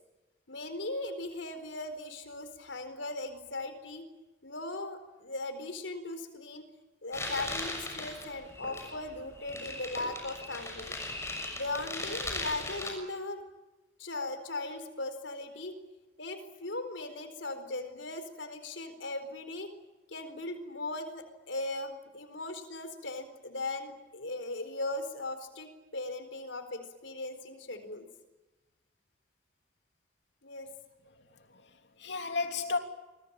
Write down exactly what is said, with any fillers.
Many behavioral issues, hunger, anxiety, low addition to screen, academic stress, and often rooted in the lack of family bonding rather than the ch- child's personality. A few minutes of generous connection every day can build more uh, emotional strength than uh, years of strict parenting of experiencing schedules. Yes. Yeah, let's talk.